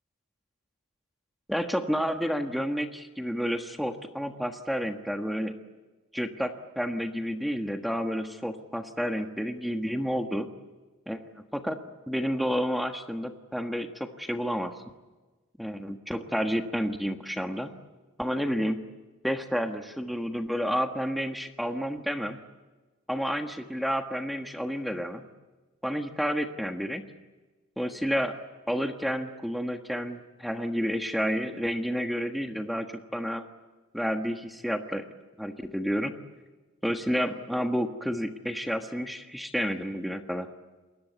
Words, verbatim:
Yani çok nadiren gömlek gibi böyle soft ama pastel renkler, böyle cırtlak pembe gibi değil de daha böyle soft pastel renkleri giydiğim oldu. E, fakat benim dolabımı açtığımda pembe çok bir şey bulamazsın. E, çok tercih etmem giyim kuşamda. Ama ne bileyim, defterdir, şudur budur, böyle aa pembeymiş almam demem. Ama aynı şekilde aa pembeymiş alayım da demem. Bana hitap etmeyen bir renk. Dolayısıyla alırken, kullanırken herhangi bir eşyayı rengine göre değil de daha çok bana verdiği hissiyatla hareket ediyorum. Dolayısıyla ha, bu kız eşyasıymış hiç demedim bugüne kadar.